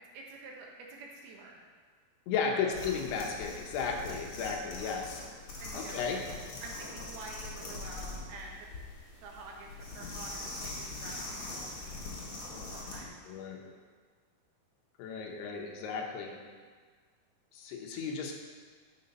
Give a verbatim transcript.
It's a good it's a good steamer. Yeah, good steaming basket. Exactly, exactly, yes. I'm thinking, Okay. I'm thinking white really well, and the hog is or hog is going to be brown sometimes. Right, right, right, exactly. So, so you just